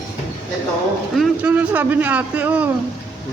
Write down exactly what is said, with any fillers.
Ito. Hmm, ito sabi ni ate, oh.